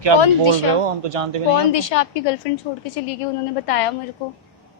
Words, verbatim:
क्या बोल रहे हो? हम तो जानते भी नहीं। कौन दिशा आपकी गर्लफ्रेंड छोड़ के चली गई? उन्होंने बताया मेरे को।